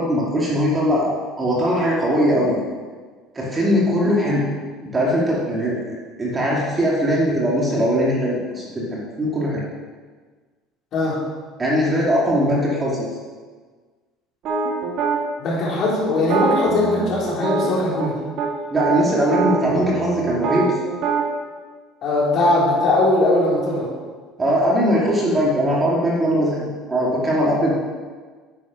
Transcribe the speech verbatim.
ما تقولش ان هو يطلع، هو طلع حاجه قويه قوي. فالفيلم كله حلو. انت عارف انت يعني، انت عارف في افلام بتبقى النص الاولاني حلو، النص التاني حلو، الفيلم كله حلو. اه. يعني بالنسبه لي ده اقوى من بنك الحظ مثلا. بنك الحظ هو يعني هو بنك الحظ ما كانش احسن حاجه، بس هو كان كوميدي. لا، النص الاولاني بتاع بنك الحظ كان رهيب. آه بتاع بتاع اول اول لما طلعوا. اه، قبل ما يخش البنك، انا حوار البنك ده انا بزهق منه. انا بكمل قبل